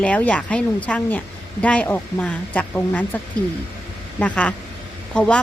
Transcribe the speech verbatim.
แล้วอยากให้ลุงช่างเนี่ยได้ออกมาจากตรงนั้นสักทีนะคะเพราะว่า